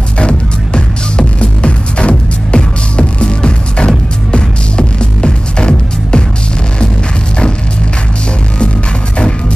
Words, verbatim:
(no speech)